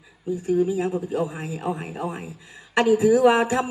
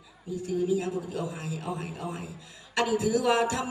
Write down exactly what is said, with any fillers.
มีซื้อมียังปกติเอาให้เอาให้เอาให้อันนี้ถือว่าทำ